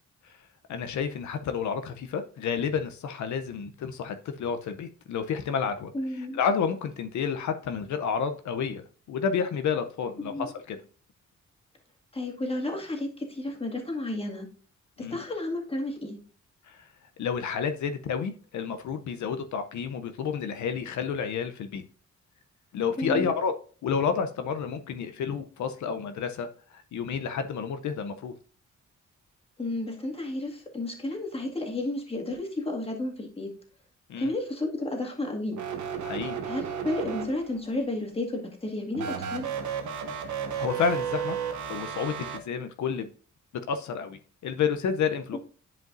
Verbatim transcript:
أنا شايف إن حتى لو الأعراض خفيفة، غالبًا الصحة لازم تنصح الطفل يقعد في البيت، لو في احتمال عدوى. إمم. العدوى ممكن تنتقل حتى من غير أعراض قوية، وده بيحمي باقي الأطفال لو إمم. حصل كده. طيب ولو لقوا حالات كتيرة في مدرسة معينة، إمم. الصحة العامة بتعمل إيه؟ لو الحالات زادت أوي، المفروض بيزودوا التعقيم وبيطلبوا من الأهالي يخلّوا العيال في البيت، لو في أي إمم. أعراض، ولو الوضع استمر ممكن يقفلوا فصل أو مدرسة يومين لحد ما الأمور تهدى المفروض. إمم، بس أنت عارف المشكلة إن ساعات الأهالي مش بيقدروا يسيبوا أولادهم في البيت، كمان إمم. الفصول بتبقى زحمة أوي، حقيقي. هل في فرق بين سرعة انتشار الفيروسات والبكتيريا بين الأطفال؟ هو فعلًا الزحمة وصعوبة التزام الكل بتأثّر أوي، الفيروسات زي الإنفلونزا